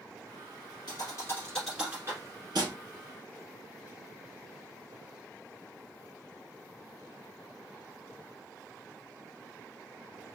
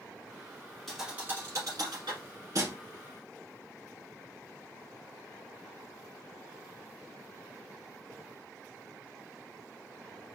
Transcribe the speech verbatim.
(no speech)